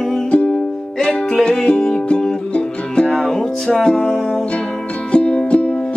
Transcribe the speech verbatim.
एक्लै गुनगुनाउँछ